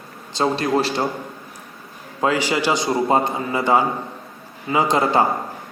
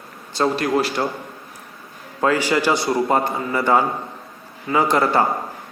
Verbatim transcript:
चौथी गोष्ट, पैशाच्या स्वरूपात अन्नदान न करता